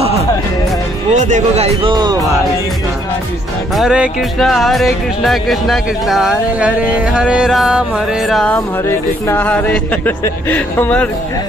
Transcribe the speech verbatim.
वो देखो गाइस, वो भाई हरे कृष्णा हरे कृष्णा कृष्णा कृष्णा हरे हरे, हरे राम हरे राम हरे कृष्णा हरे हमारे